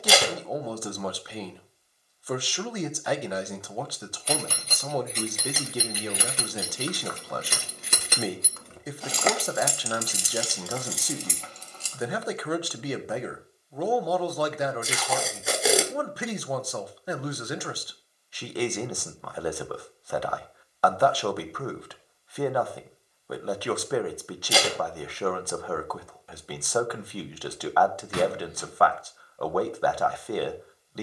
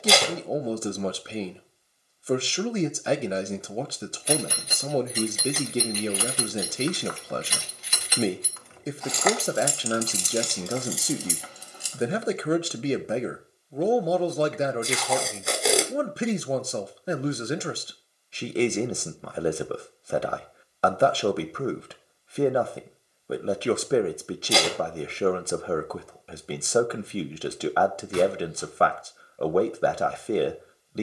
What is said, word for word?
gives me almost as much pain. For surely it's agonizing to watch the torment of someone who is busy giving me a representation of pleasure. Me, if the course of action I'm suggesting doesn't suit you, then have the courage to be a beggar. Role models like that are disheartening. One pities oneself and loses interest. She is innocent, my Elizabeth, said I, and that shall be proved. Fear nothing, but let your spirits be cheered by the assurance of her acquittal has been so confused as to add to the evidence of facts, a weight that, I fear,